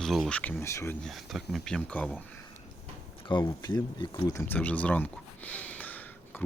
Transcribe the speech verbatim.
Золушки ми сьогодні. Так ми п'ємо каву. Каву п'ємо і крутимо. Це вже зранку.